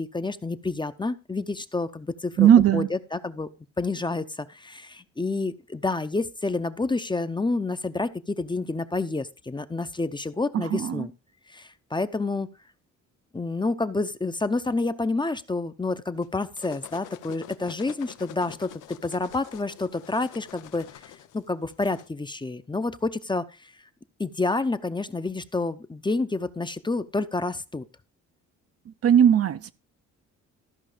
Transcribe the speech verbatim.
И, конечно, неприятно видеть, что как бы цифры Ну да. уходят, да, как бы понижаются. И да, есть цели на будущее, ну, насобирать какие-то деньги на поездки на, на следующий год, на Ага. весну. Поэтому, ну, как бы, с с одной стороны, я понимаю, что, ну, это как бы процесс, да, такой, это жизнь, что да, что-то ты позарабатываешь, что-то тратишь, как бы, ну, как бы в порядке вещей. Но вот хочется идеально, конечно, видеть, что деньги вот на счету только растут. Понимаю